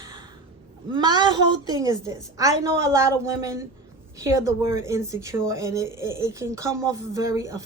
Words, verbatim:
My whole thing is this. I know a lot of women hear the word insecure, and it, it, it can come off very